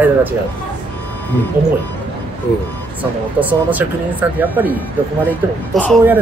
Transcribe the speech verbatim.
間が違う、うん、重い、うん、その塗装の職人さんってやっぱりどこまで行っても塗装をやる